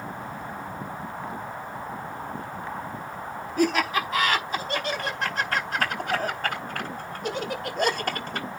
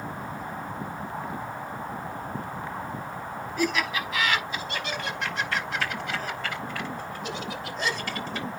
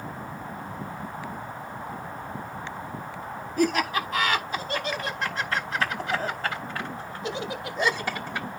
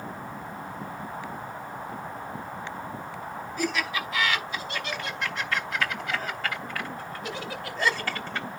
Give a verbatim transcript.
(no speech)